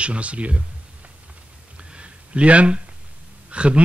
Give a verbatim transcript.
شناصرية لأن خدمة